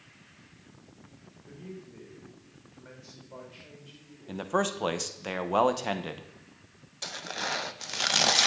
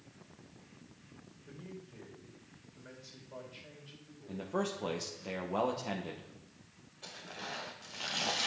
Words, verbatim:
In the first place, they are well attended.